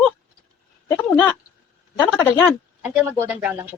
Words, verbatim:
Oh, teka muna. Gano'ng katagal yan? Until mag-golden brown lang po.